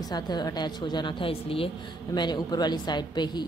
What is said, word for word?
साथ अटैच हो जाना था, इसलिए मैंने ऊपर वाली साइड पे ही